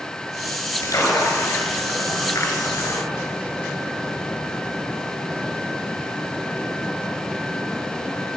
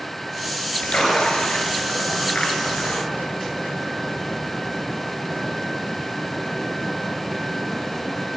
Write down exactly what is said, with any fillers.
(no speech)